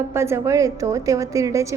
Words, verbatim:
बाप्पा जवळ येतो तेव्हा तिरड्याची